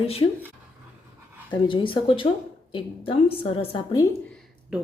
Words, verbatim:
તમે જોઈ શકો છો એકદમ સરસ આપણી